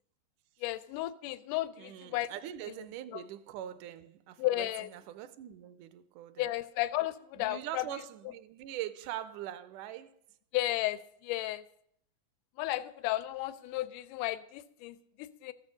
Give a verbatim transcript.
Yes, no things, no the reason why Mm, I think there's a name they do call them. I've forgotten. I've yes, forgotten the name they do call them. yes, like all those people You that just want probably to be, be a traveler, right? yes, yes. More like people that will not want to know the reason why these things, this thing